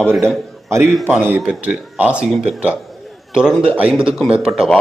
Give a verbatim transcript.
அவரிடம் அறிவிப்பாணையை பெற்று ஆசியும் பெற்றார். தொடர்ந்து ஐம்பதுக்கும் மேற்பட்ட